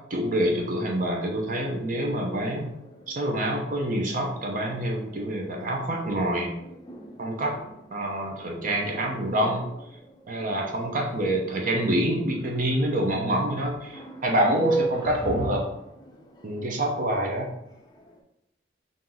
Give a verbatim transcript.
Chủ đề cho cửa hàng bà, tại tôi thấy nếu mà bán shop quần áo, có nhiều shop người ta bán theo chủ đề là áo khoác ngồi, phong cách uh, thời trang cho áo mùa đông, hay là phong cách về thời trang Mỹ, bikini, mấy đồ mỏng mỏng như đó. Hay bà muốn xem phong cách hỗn hợp cái shop của bà đó